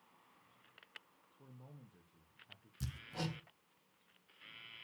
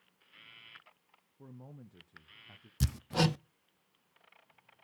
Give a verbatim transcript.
For a moment or two, Patrick